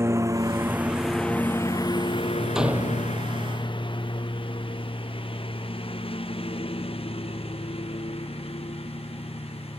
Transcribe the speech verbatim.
(no speech)